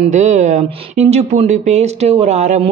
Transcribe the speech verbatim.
வந்து இஞ்சி பூண்டு பேஸ்ட்டு ஒரு அரை